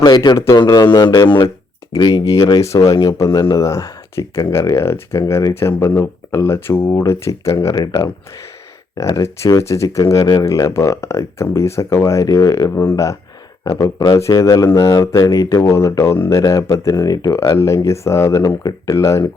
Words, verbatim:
Plate എടുത്തുകൊണ്ട് വന്നുകൊണ്ട് നമ്മൾ ഗ്രീൻ ഗീ റൈസ് വാങ്ങിയപ്പം തന്നെ ഇതാ ചിക്കൻ കറി ചിക്കൻ കറി ചെമ്പന്ന് നല്ല ചൂട് ചിക്കൻ കറി ഇട്ടാം അരച്ച് വെച്ച ചിക്കൻ കറി അറിയില്ല. അപ്പോൾ ചിക്കൻ പീസൊക്കെ വാരി ഇടണ്ട. അപ്പോൾ ഇപ്രാവശ്യം ഏതായാലും നേരത്തെ എണീറ്റ് പോകുന്നുട്ടോ, ഒന്നര ആയപ്പത്തിന് എണീറ്റു, അല്ലെങ്കിൽ സാധനം കിട്ടില്ല.